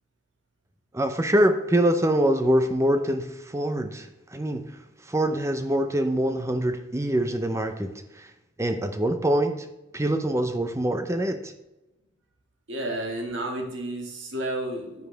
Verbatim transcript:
Uh, for sure, Peloton was worth more than Ford. I mean, Ford has more than one hundred years in the market. And at one point, Peloton was worth more than it. Yeah, and now it is slow.